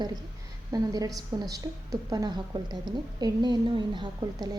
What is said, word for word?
ಕುಕ್ಕರ್ಗೆ ನಾನು ಒಂದೆರಡು ಸ್ಪೂನಷ್ಟು ತುಪ್ಪನ ಹಾಕ್ಕೊಳ್ತಾ ಇದ್ದೀನಿ. ಎಣ್ಣೆಯನ್ನು ಏನು ಹಾಕ್ಕೊಳ್ತಲೇ